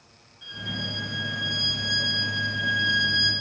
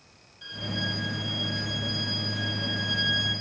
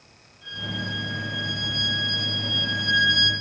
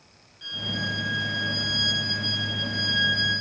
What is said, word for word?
(no speech)